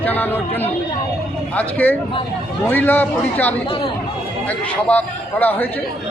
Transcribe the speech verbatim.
জানানোর জন্য আজকে মহিলা পরিচালিত এক সভা করা হয়েছে।